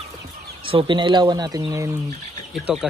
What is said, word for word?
So pinailawan natin ngayon ito kasi